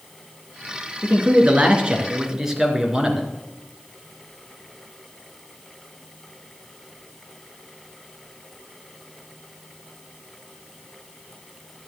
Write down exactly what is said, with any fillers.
We concluded the last chapter with the discovery of one of them.